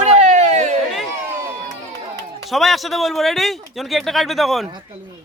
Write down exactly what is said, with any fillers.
সবাই একসাথে বলবো রেডি? যখন কেকটা কাটবে তখন